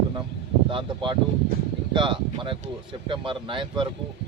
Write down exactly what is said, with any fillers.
తెలియజేస్తున్నాం. దాంతోపాటు ఇంకా మనకు సెప్టెంబర్ నైన్త్ వరకు